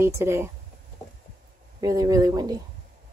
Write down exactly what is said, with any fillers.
today. Really, really windy.